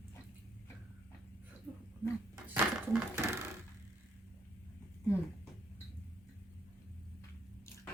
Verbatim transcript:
진짜 좀. 응.